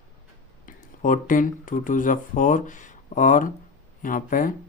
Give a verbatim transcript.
fourteen, to to ज़ा four और यहाँ पे